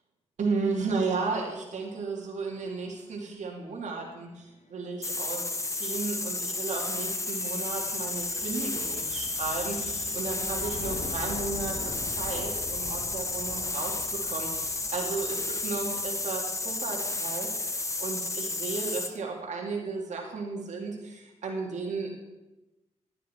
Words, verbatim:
Hm, na ja, ich denke, so in den nächsten vier Monaten will ich ausziehen und ich will auch nächsten Monat meine Kündigung schreiben und dann habe ich noch drei Monate Zeit, um aus der Wohnung rauszukommen. Also, es ist noch etwas Pufferzeit und ich sehe, dass hier auch einige Sachen sind, an denen